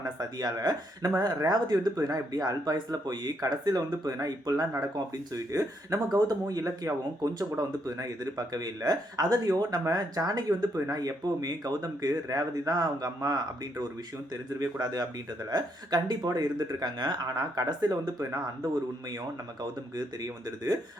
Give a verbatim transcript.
சதியால நம்ம ரேவதி வந்து போயினா இப்படி அல்பாயஸ்ல போய் கடைசியில வந்து போயினா இப்பெல்லாம் நடக்கும் அப்படின்னு சொல்லிட்டு நம்ம கௌதமும் இலக்கியாவும் கொஞ்சம் கூட வந்து போயினா எதிர்பார்க்கவே இல்லை. அதுலயும் நம்ம ஜானகி வந்து போயினா எப்பவுமே கௌதம்க்கு ரேவதி தான் அவங்க அம்மா அப்படின்ற ஒரு விஷயம் தெரிஞ்சிடவே கூடாது அப்படின்றதுல கண்டிப்போட இருந்துட்டு இருக்காங்க. ஆனா கடைசியில வந்து போயினா அந்த ஒரு உண்மையும் நம்ம கௌதம்க்கு தெரிய வந்துடுது.